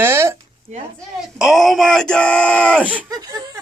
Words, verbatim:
That's it. Oh my gosh!